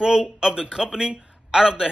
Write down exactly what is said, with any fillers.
control of the company out of the